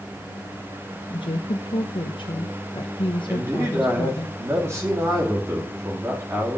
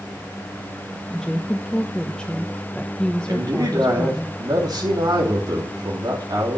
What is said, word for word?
Jacob told Rachel that he was her father's brother. Never seen either of them from that hour